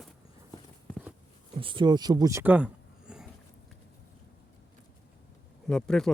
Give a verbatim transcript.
з цього чубучка, наприклад,